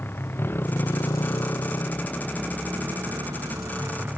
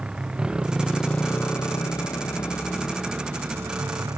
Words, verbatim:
(no speech)